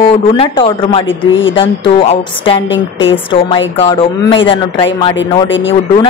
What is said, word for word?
Doughnut order ಮಾಡಿದ್ವಿ. ಇದಂತೂ outstanding taste. ಓ ಮೈ god, ಒಮ್ಮೆ ಇದನ್ನು ಟ್ರೈ ಮಾಡಿ ನೋಡಿ ನೀವು. ಡೋನಟ್